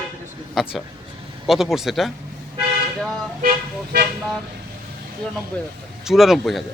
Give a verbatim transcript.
আচ্ছা, কত পড়ছে এটা? এটা পড়ছে আপনার চুরানব্বই হাজার। চুরানব্বই হাজার।